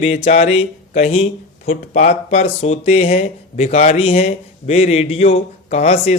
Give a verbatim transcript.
बेचारे कहीं फुटपाथ पर सोते हैं, भिखारी हैं, वे रेडियो कहाँ से